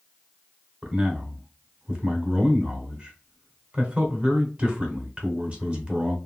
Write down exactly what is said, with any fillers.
But now, with my growing knowledge, I felt very differently towards those broad